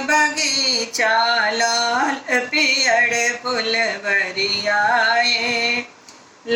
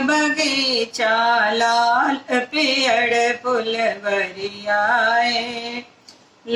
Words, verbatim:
बगीचा लाल पियड़ फुलवरियाए।